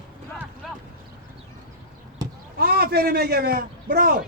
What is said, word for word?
Aferin Ege be. Bravo.